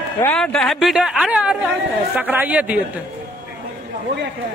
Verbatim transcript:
habit अरे अरे टकराइए दिए